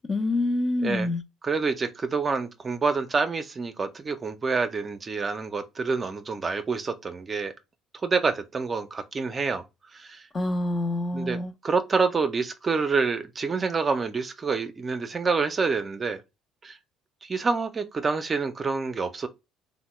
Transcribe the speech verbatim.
예. 음. 그래도 이제 그동안 공부하던 짬이 있으니까 어떻게 공부해야 되는지라는 것들은 어느 정도 알고 있었던 게 토대가 됐던 것 같긴 해요. 근데 어. 그렇더라도 리스크를 지금 생각하면 리스크가 이 있는데 생각을 했어야 되는데 이상하게 그 당시에는 그런 게 없었